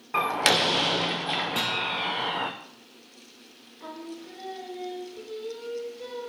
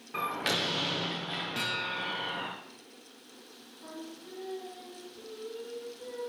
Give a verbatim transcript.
(no speech)